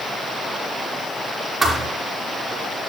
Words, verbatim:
(no speech)